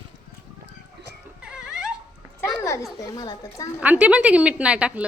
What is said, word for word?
चांगला दिसतंय मला तर चांगला. आणि ती म्हणते की मीठ नाही टाकलं.